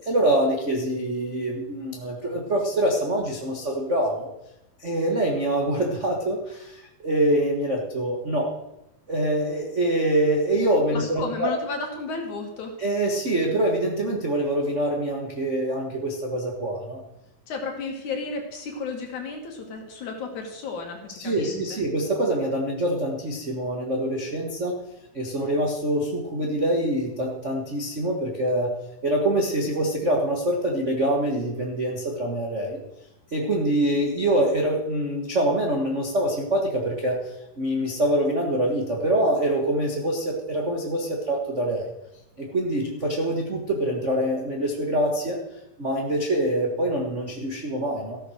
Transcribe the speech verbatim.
E allora le chiesi: "Mhmm, pro professoressa, ma oggi sono stato bravo?" E lei mi ha guardato e mi ha detto: "No." Ehm, e e io me ne Ma sono come? Ma non anda ti aveva dato un bel voto? eh sì, però evidentemente voleva rovinarmi anche anche questa cosa qua, no? Cioè proprio infierire psicologicamente su te sulla tua persona Sì, sì, sì, praticamente. questa cosa mi ha danneggiato tantissimo nell'adolescenza e sono rimasto succube di lei ta tantissimo, perché era come se si fosse creato una sorta di legame di dipendenza tra me e lei. E quindi io ero mhmm, diciamo a me non non stava simpatica perché mi mi stava rovinando la vita, però ero come se fossi att era come se fossi attratto da lei e quindi c facevo di tutto per entrare nelle sue grazie, ma invece poi non non ci riuscivo mai, no?